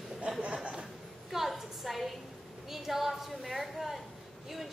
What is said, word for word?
God, it's exciting. Me and Dell off to America, and you and